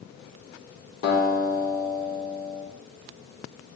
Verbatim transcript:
(no speech)